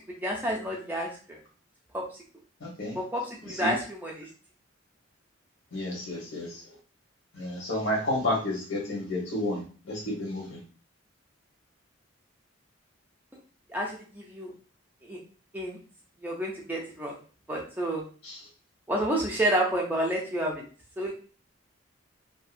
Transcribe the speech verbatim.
But the answer is not the ice cream. It's popsicle. Okay. But popsicle is ice cream on it. Yes, yes, yes. Yeah, so my comeback is getting there two one. Let's keep it moving. Actually give you hints, you're going to get it wrong. But so we're supposed to share that point, but I'll let you have it. So